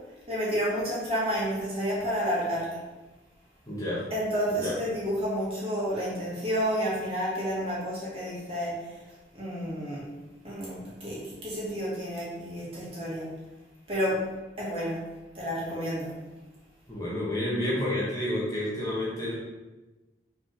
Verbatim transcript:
Le metieron muchas tramas innecesarias para alargar. Ya. Entonces ya. se te dibuja mucho la intención y al final queda una cosa que dices, mmm, mmm, ¿qué, ¿qué sentido tiene aquí esta historia? Pero es bueno, te la recomiendo. Bueno, bien, bien, porque ya te digo que últimamente